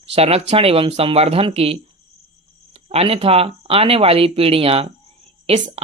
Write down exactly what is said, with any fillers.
संरक्षण एवं संवर्धन की, अन्यथा आने वाली पीढ़ियां इस